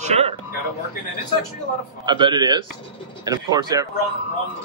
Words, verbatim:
Sure. Got it working, and it's actually a lot of fun. I bet it is. And of course, every